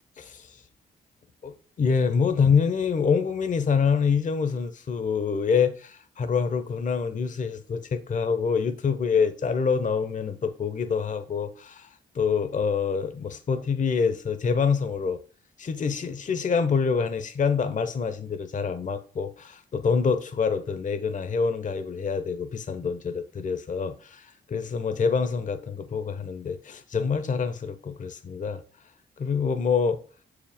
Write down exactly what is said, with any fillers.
예, 뭐 당연히 온 국민이 사랑하는 이정우 선수의 하루하루 근황을 뉴스에서도 체크하고 유튜브에 짤로 나오면 또 보기도 하고 또 어 뭐 스포티비에서 재방송으로 실제 시, 실시간 보려고 하는 시간도 말씀하신 대로 잘 안 맞고 또 돈도 추가로 더 내거나 회원 가입을 해야 되고 비싼 돈 들여- 들여서 그래서 뭐 재방송 같은 거 보고 하는데 정말 자랑스럽고 그렇습니다. 그리고 뭐